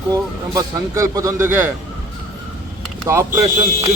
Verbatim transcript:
ಎಂಬ ಸಂಕಲ್ಪದೊಂದಿಗೆ ಆಪರೇಷನ್